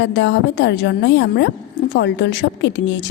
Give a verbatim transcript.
দেওয়া হবে, তার জন্যই আমরা ফল টল সব কেটে নিয়েছি।